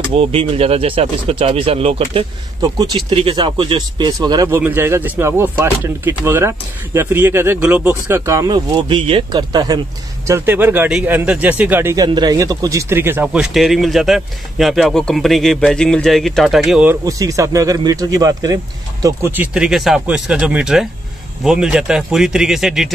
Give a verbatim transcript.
वो भी मिल जाता है। जैसे आप इसको चाबी से अनलॉक करते हैं तो कुछ इस तरीके से आपको जो स्पेस वगैरह वो मिल जाएगा, जिसमें आपको फास्ट एंड किट वगैरह या फिर ये कहते हैं ग्लो बॉक्स का काम है वो भी ये करता है। चलते पर गाड़ी के अंदर, जैसे गाड़ी के अंदर आएंगे तो कुछ इस तरीके से आपको स्टीयरिंग मिल जाता है। यहाँ पे आपको कंपनी की बैजिंग मिल जाएगी टाटा की, और उसी के साथ में अगर मीटर की बात करें तो कुछ इस तरीके से आपको इसका जो मीटर है वो मिल जाता है। पूरी तरीके से डिटेल